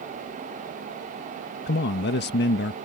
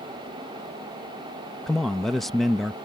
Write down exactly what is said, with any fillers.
Come on, let us mend our